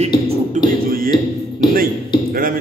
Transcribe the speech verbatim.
છૂટવી જોઈએ નહીં. ઘણા